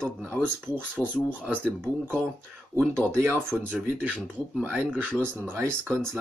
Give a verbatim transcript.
erleichterten Ausbruchsversuch aus dem Bunker unter der von sowjetischen Truppen eingeschlossenen Reichskanzlei